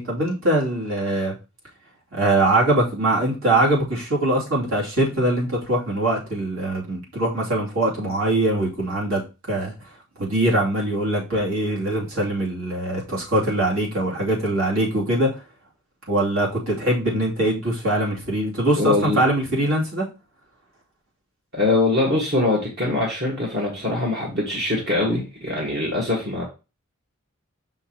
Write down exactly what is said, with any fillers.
طب انت ال آه، عجبك مع انت عجبك الشغل اصلا بتاع الشركة ده، اللي انت تروح من وقت ال... آه، تروح مثلا في وقت معين، ويكون عندك آه، مدير عمال يقول لك بقى ايه لازم تسلم ال- آه، التاسكات اللي عليك او الحاجات اللي عليك وكده؟ ولا كنت تحب ان انت ايه تدوس في عالم الفري انت دوست اصلا في وال... عالم الفريلانس ده؟ آه والله بص، لو هتتكلم على الشركة فأنا بصراحة ما حبيتش الشركة قوي يعني، للأسف ما